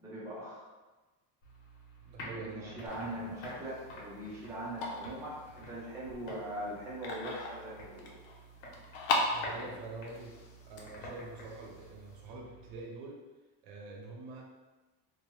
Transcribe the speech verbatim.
ده بيبقى اخ، ده بيشيل عنك مشاكلك وبيشيل عنك همومك، ده الحلو الحلو والوحش. صحابي ابتدائي دول ان هم